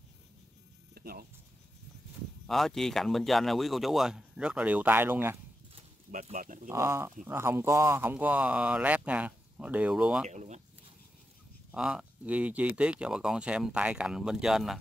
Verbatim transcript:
Đó, chia cạnh bên trên này quý cô chú ơi, rất là đều tay luôn nha. Bệt bệt này, đó, nó không có không có lép nha, nó đều luôn á. Đó, ghi chi tiết cho bà con xem tay cạnh bên trên nè.